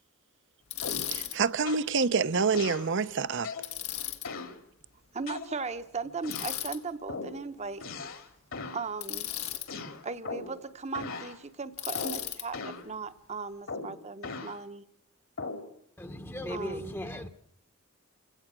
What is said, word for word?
How come we can't get Melanie or Martha up? I'm not sure. I sent them. I sent them both an invite. Um, are you able to come on? See if you can put in the chat. If not, um, Miss Martha and Miss Melanie. Maybe they can't.